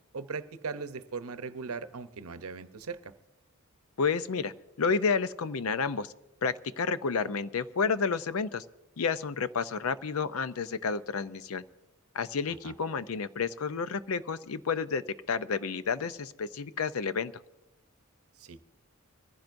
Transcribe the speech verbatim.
o practicarlos de forma regular aunque no haya eventos cerca? Pues mira, lo ideal es combinar ambos. Practica regularmente fuera de los eventos y haz un repaso rápido antes de cada transmisión. Así el Ajá. equipo mantiene frescos los reflejos y puede detectar debilidades específicas del evento. Sí.